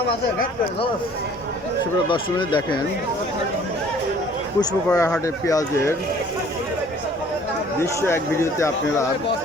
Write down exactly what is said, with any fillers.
সুপ্রিয় দর্শক দেখেন পুষ্পপাড়া হাটে পেঁয়াজের দৃশ্য এক ভিডিওতে আপনারা